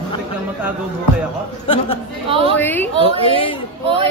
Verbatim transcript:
Biglang mag-agaw buhay ako? O A? O A? O A?